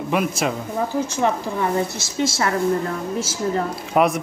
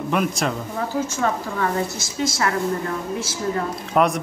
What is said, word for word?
Buncha bu. To'y chuvab turganda besh yarim million, besh million. Hozir